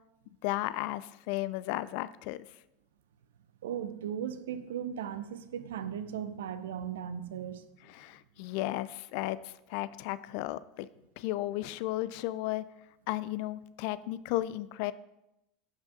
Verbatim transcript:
They're as famous as actors. Oh, those big group dances with hundreds of background dancers. Yes, it's spectacle, like pure visual joy and you know, technically incredible.